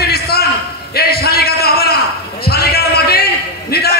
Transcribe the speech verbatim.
স্থান এই শালিকাতে হবে না। শালিকার মাটি নিতাই